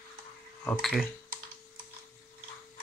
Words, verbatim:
okay.